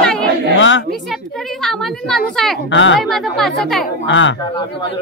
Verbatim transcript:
मी शेतकरी सामान्य माणूस आहे, माझं पासष्ट आहे.